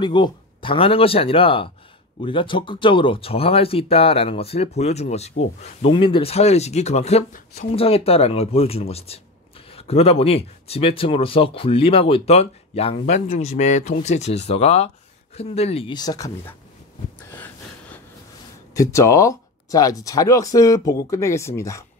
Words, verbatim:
그리고 당하는 것이 아니라 우리가 적극적으로 저항할 수 있다라는 것을 보여준 것이고 농민들의 사회의식이 그만큼 성장했다라는 걸 보여주는 것이지. 그러다 보니 지배층으로서 군림하고 있던 양반 중심의 통치 질서가 흔들리기 시작합니다. 됐죠? 자, 이제 자료학습 보고 끝내겠습니다.